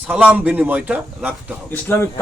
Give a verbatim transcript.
সালাম বিনিময়টা রাখতে হবে। ইসলামিক